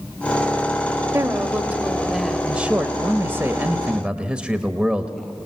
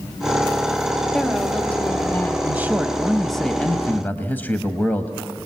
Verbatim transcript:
Short, let me say anything about the history of the world.